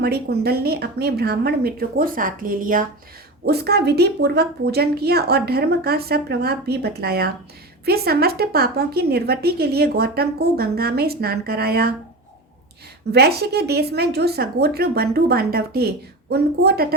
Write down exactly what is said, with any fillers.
मणिकुंडल ने अपने ब्राह्मण मित्र को साथ ले लिया। उसका विधि पूर्वक पूजन किया और धर्म का सब प्रभाव भी बतलाया। फिर समस्त पापों की निवृत्ति के लिए गौतम को गंगा में स्नान कराया। वैश्य के देश में जो सगोत्र बंधु बांधव थे उनको तथा